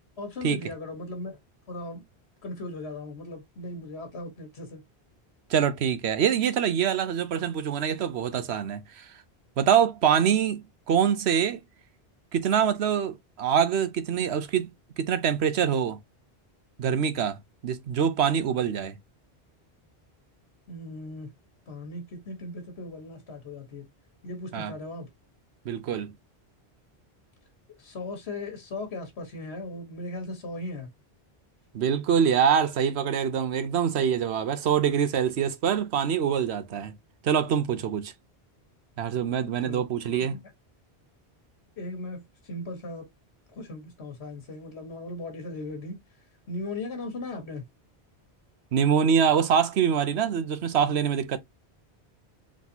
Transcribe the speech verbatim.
Option भी ठीक है। दिया करो, मतलब मैं थोड़ा कंफ्यूज हो जाता हूँ, मतलब नहीं मुझे आता उतने अच्छे से। चलो ठीक है, ये ये चलो ये वाला जो प्रश्न पूछूंगा ना, ये तो बहुत आसान है। बताओ, पानी कौन से, कितना मतलब आग कितनी उसकी, कितना टेम्परेचर हो गर्मी का, जिस जो पानी उबल जाए। हम्म, पानी कितने टेम्परेचर पे उबलना स्टार्ट हो जाती है, ये पूछना चाह हाँ, रहे हो आप? बिल्कुल। सौ से सौ के आसपास ही है वो, मेरे ख्याल से सौ ही है। बिल्कुल यार, सही पकड़े, एकदम एकदम सही है जवाब है, सौ डिग्री सेल्सियस पर पानी उबल जाता है। चलो अब तुम पूछो कुछ। यार जो मैं मैंने दो चलो पूछ लिए। एक एक मैं सिंपल सा क्वेश्चन पूछता हूँ साइंस से, मतलब नॉर्मल बॉडी से रिलेटेड। निमोनिया का नाम सुना है आपने? निमोनिया, वो सांस की बीमारी ना, जिसमें सांस लेने में दिक्कत।